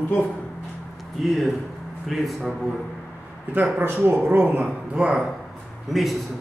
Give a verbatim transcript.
грунтовка и клеится обои. Итак, прошло ровно два месяца